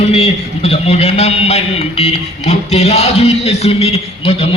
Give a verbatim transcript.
ముదముగనం మండి ముత్తిరాజు యేసుని ముదము